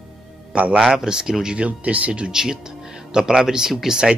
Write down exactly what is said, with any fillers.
palavras que não deviam ter sido ditas, tua palavra diz que o que sai